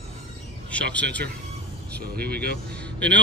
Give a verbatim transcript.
shock sensor. So here we go. And